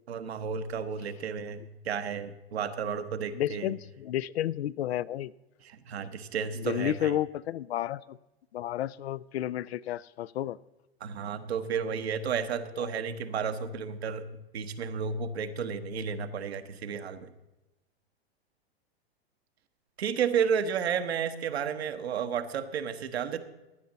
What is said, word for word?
और माहौल का वो लेते हुए क्या है, वातावरण को देख के। डिस्टेंस डिस्टेंस भी तो है भाई। हाँ, डिस्टेंस तो है दिल्ली से भाई। वो पता है बारह सौ बारह सौ किलोमीटर के आसपास होगा। हाँ, तो फिर वही है, तो ऐसा तो है नहीं कि बारह सौ किलोमीटर बीच में हम लोगों को ब्रेक तो लेना ही लेना पड़ेगा किसी भी हाल में। ठीक है, फिर जो है मैं इसके बारे में व्हाट्सएप पे मैसेज डाल दे